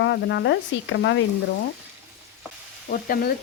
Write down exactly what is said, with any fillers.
அதனால் சீக்கிரமாக வெந்துடும். ஒரு டம்ளர்